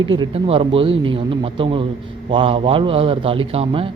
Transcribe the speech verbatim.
return வரும்போது நீங்கள் வந்து மற்றவங்க வா வாழ்வாதாரத்தை அழிக்காமல்